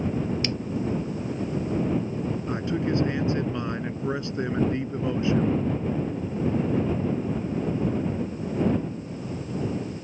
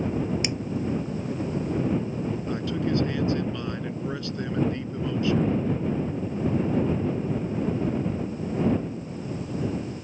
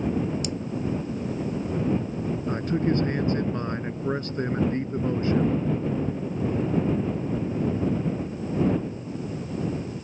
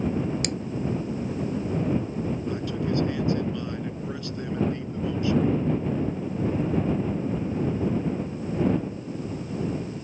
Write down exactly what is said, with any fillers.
I took his hands in mine and pressed them in deep emotion.